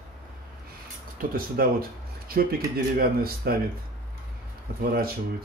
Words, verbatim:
Кто-то сюда вот чопики деревянные ставит, отворачивают.